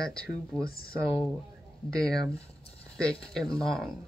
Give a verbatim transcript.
That tube was so damn thick and long.